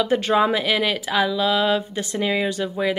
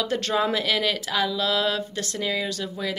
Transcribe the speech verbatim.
love the drama in it. I love the scenarios of where